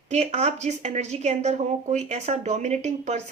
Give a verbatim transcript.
कि आप जिस एनर्जी के अंदर हो, कोई ऐसा डोमिनेटिंग पर्सन